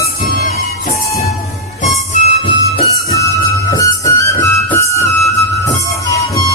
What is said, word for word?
(no speech)